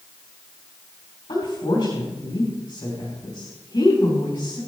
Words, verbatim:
"Unfortunately," said Athos, "he whom we